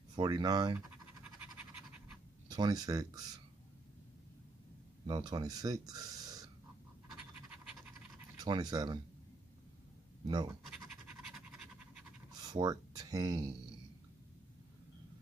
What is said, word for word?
forty-nine, twenty-six, no twenty-six, twenty-seven, no, fourteen.